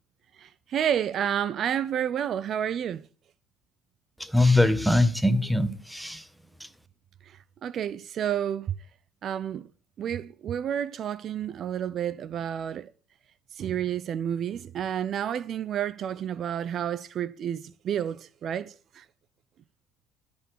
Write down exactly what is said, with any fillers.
Hey, um, I am very well. How are you? I'm very fine, thank you. Okay, so um, we we were talking a little bit about series and movies, and now I think we are talking about how a script is built, right?